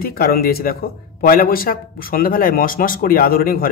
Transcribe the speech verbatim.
ঠিক কারণ দিয়েছে দেখো, পয়লা বৈশাখ সন্ধ্যাবেলায় মশমশ করি আদরণী ঘরে